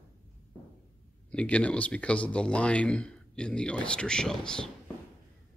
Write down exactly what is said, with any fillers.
And again, it was because of the lime in the oyster shells.